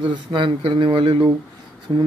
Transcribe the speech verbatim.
स्नान करने वाले लोग समुद्र